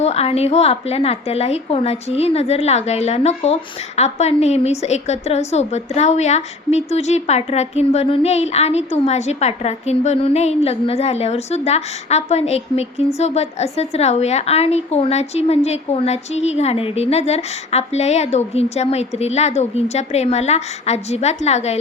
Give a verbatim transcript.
आणि हो, आपल्या नात्यालाही कोणाचीही नजर लागायला नको. आपण नेहमी एकत्र सोबत राहूया. मी तुझी पाठराखीण बनून येईल आणि तू माझी पाठराखीण बनून येईल. लग्न झाल्यावर सुद्धा आपण एकमेकींसोबत असंच राहूया आणि कोणाची म्हणजे कोणाचीही घाणेरडी नजर आपल्या या दोघींच्या मैत्रीला, दोघींच्या प्रेमाला अजिबात लागायला